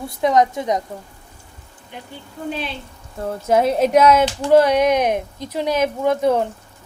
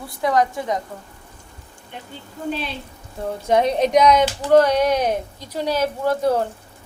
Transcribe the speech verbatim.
বুঝতে পারছো দেখো এটা কিছু নেই তো যাই এটা পুরো এ কিছু নেই পুরাতন